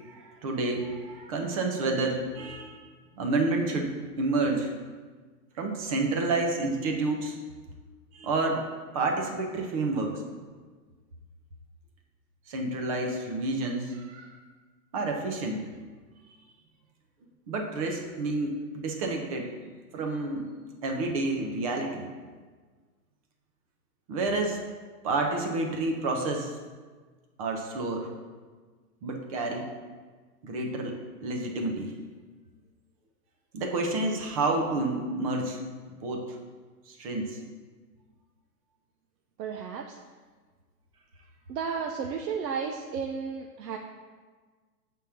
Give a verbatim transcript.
today concerns whether amendment should emerge from centralized institutes or participatory frameworks. Centralized revisions are efficient but risk being disconnected from everyday reality, whereas participatory process are slower but carry greater legitimacy. The question is how to merge both strengths. Perhaps the solution lies in